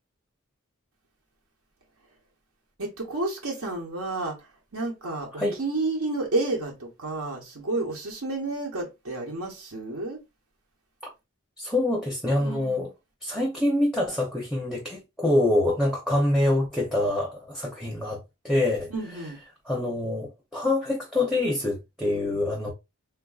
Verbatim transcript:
えっと、コウスケさんは、なんかおはい。気に入りの映画とか、すごいおすすめの映画ってあります？そうですね。あの、最近見た作品で結構なんか感銘を受けた作品があって、うんうん。あの、パーフェクトデイズっていう、あの、